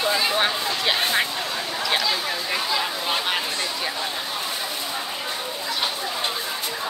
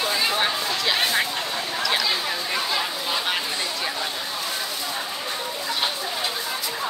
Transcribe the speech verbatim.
Con con chẹt lạnh, chẹt bây giờ cái con nó bán cái chẹt lạnh.